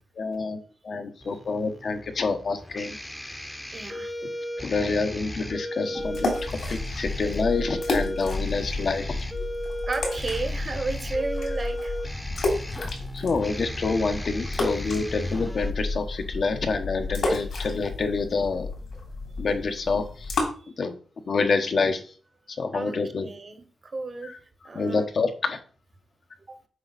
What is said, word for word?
Yeah, I'm so fine. Thank you for asking. Yeah. Today we are going to discuss on the topic city life and the village life. Okay, which will you like? So I just told one thing. So you tell me the benefits of city life, and I'll tell you, tell, you- tell you the benefits of the village life. So how it will go? Okay, cool. Will Uh, that work?